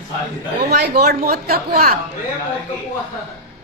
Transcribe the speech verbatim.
Oh my God, मौत का कुआं।